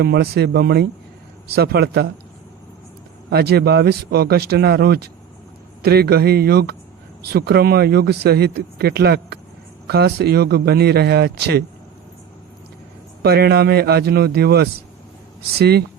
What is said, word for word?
મળશે બમણી સફળતા। આજે બાવીસ ઓગસ્ટના રોજ ત્રિગહી યોગ શુક્રમ યોગ સહિત કેટલાક ખાસ યોગ બની રહ્યા છે। પરિણામે આજનો દિવસ સિંહ